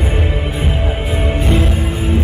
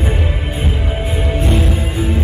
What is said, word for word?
(no speech)